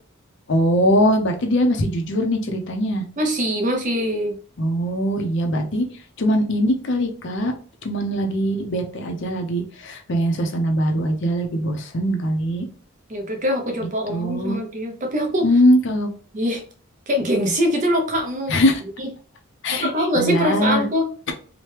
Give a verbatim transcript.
Oh, berarti dia masih jujur nih ceritanya. Masih, masih. Oh iya, berarti cuman ini kali Kak, cuman lagi bete aja, lagi pengen suasana baru aja, lagi bosen kali. Ya udah deh, aku coba Itu. ngomong sama dia. Tapi aku, Hmm, kalau ih, kayak gengsi gitu loh Kak. Mau. Ih, Kakak tahu gak sih ya, perasaanku?